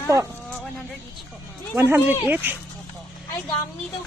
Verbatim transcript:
Po? Uh, one hundred each po, ma'am. one hundred each? Opo. Ay, gummy daw